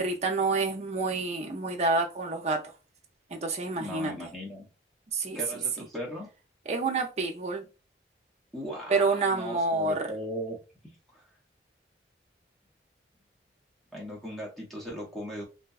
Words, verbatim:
perrita no es muy, muy dada con los gatos. Entonces No, me imagínate. imagino. Sí, ¿Qué sí, raza es tu sí. perro? Es una pitbull, pero un ¡Wow! No, sobre amor. todo. Imagino que un gatito se lo come